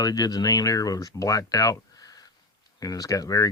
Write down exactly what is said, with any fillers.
They did the name there, but it was blacked out, and it's got very